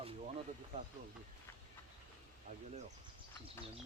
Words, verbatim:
Ona da dikkatli ol. Acele yok.